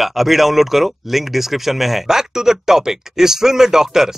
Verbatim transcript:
अभी डाउनलोड करो, link description में है। Back to the topic. इस फिल्म में डॉक्टर